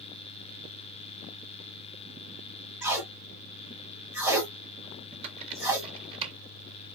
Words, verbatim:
(no speech)